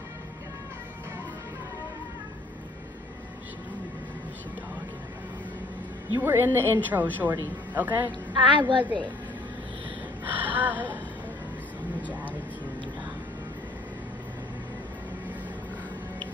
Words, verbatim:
She don't even know what she's talking about. You were in the intro, shorty, okay? I wasn't. So much attitude.